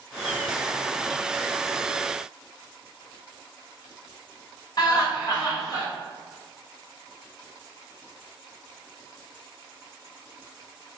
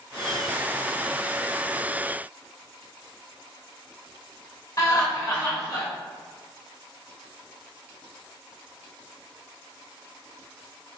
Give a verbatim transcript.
(no speech)